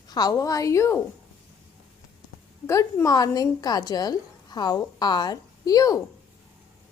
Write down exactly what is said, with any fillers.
How are you? Good morning, Kajal. How are you?